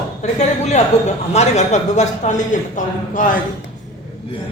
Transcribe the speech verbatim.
तर कह रहे बोले आपको हमारे घर पर व्यवस्था नहीं है, बताओ क्या है।